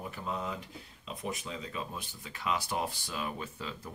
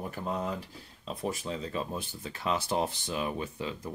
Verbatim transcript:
command. Unfortunately, they got most of the cast-offs uh, with the, the